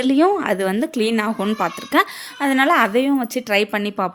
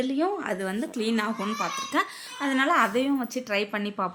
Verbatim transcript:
அதுலேயும் அது வந்து க்ளீன் ஆகும்னு பார்த்துருக்கேன். அதனால் அதையும் வச்சு ட்ரை பண்ணி பார்ப்போம்.